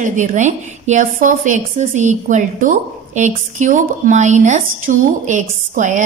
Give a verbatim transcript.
எழுதிறேன். f of x is equal to x cube minus two x square.